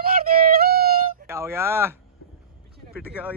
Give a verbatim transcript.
क्या हो गया? पिट गया।